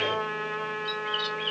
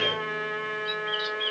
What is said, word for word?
(no speech)